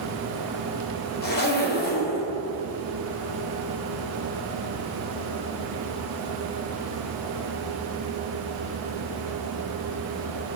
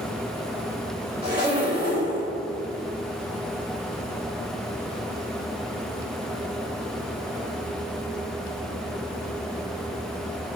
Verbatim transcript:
(no speech)